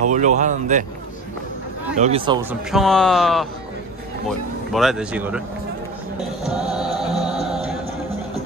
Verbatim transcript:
가보려고 하는데 여기서 무슨 평화 뭐 뭐라 해야 되지 이거를?